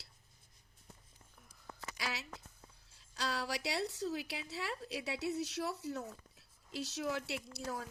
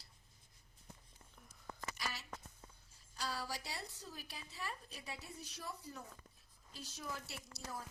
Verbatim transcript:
And uh, what else we can have? That is issue of loan. Issue or taking loan